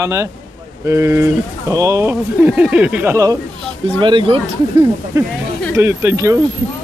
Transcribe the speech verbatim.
Anne? Uh, oh, hello. It's very good. Thank you.